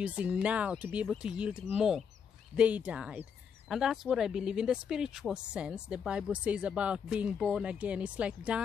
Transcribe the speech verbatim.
using now to be able to yield more, they died. And that's what I believe. In the spiritual sense, the Bible says about being born again. It's like dying.